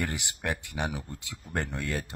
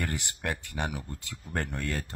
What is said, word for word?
irrespect nanokuthi kube noyedwa